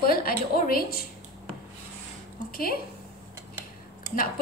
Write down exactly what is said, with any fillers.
pearl, ada orange. Okay. Nak